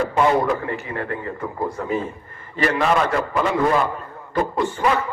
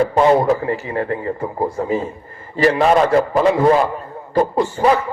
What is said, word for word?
पाँव रखने की नहीं देंगे तुमको जमीन। ये नारा जब बुलंद हुआ तो उस वक्त